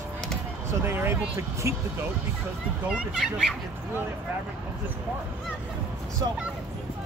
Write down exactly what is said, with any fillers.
So they are able to keep the goat because the goat is just, it's really a fabric of this park. So